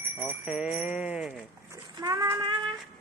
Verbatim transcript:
โอเคมามามามา